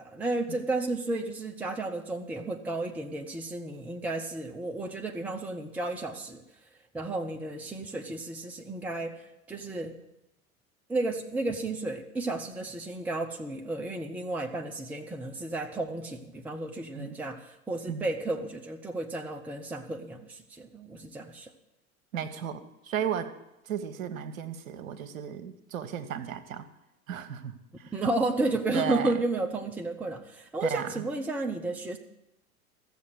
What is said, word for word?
那这但是所以就是家教的钟点会高一点点，其实你应该是我我觉得，比方说你教一小时，然后你的薪水其实是是应该就是那个那个薪水一小时的时薪应该要除以二，因为你另外一半的时间可能是在通勤，比方说去学生家或者是备课，我觉得就就会占到跟上课一样的时间，我是这样想。没错，所以我自己是蛮坚持，我就是做线上家教。哦，对，就不要就没有通勤的困扰。我想请问一下，你的学